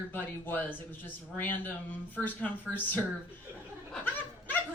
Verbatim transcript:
everybody was. It was just random, first come, first serve.